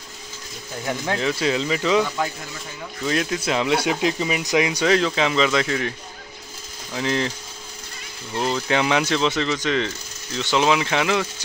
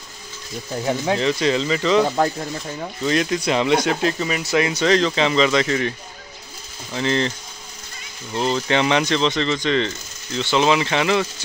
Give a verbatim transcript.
यो चाहिँ हेलमेट हो, यो यति चाहिँ हामीलाई सेफ्टी इक्विपमेन्ट चाहिन्छ है यो काम गर्दाखेरि। अनि हो त्यहाँ मान्छे बसेको चाहिँ यो सलमान खान हो।